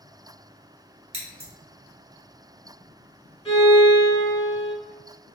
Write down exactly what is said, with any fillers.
(no speech)